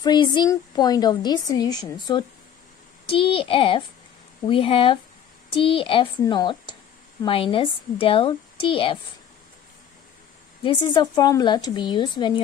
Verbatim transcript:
freezing point of the solution. So T F, we have T F naught minus del T F. This is a formula to be used when you